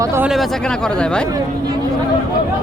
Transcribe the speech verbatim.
কত হলে বেচা কেনা করা যায় ভাই?